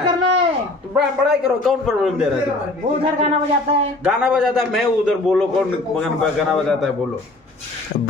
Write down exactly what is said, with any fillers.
करना है पढ़ाई करो, कौन प्रॉब्लम दे रहा है? वो उधर गाना बजाता है, गाना बजाता है, मैं उधर, बोलो कौन गाना बजाता है बोलो।